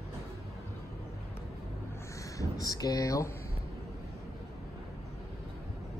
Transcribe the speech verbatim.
Scale.